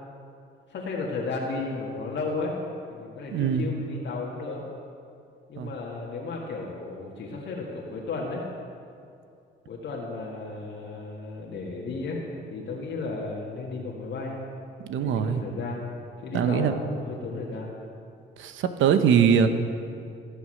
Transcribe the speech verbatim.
sắp xếp được thời gian đi mà nó lâu ấy thì có thể chill chill đi tàu cũng được. Nhưng mà nếu mà kiểu chỉ sắp xếp được kiểu cuối tuần đấy, cuối tuần mà để đi ấy thì tao nghĩ là nên đi bằng máy bay. Đúng rồi. Thời gian. Tao nghĩ là sắp tới thì